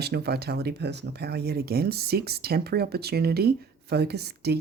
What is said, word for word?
Vitality, personal power yet again. Six, temporary opportunity, focus, deep.